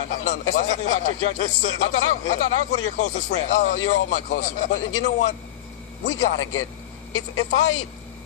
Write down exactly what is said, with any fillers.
No, no. That's something about your judgment. I thought I, yeah. I thought I was one of your closest friends. Oh, you're all my closest. But you know what? We got to get... If, if I...